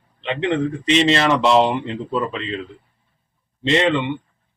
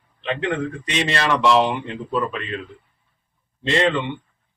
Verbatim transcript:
லக்னத்திற்கு தீமையான பாவம் என்று கூறப்படுகிறது. மேலும்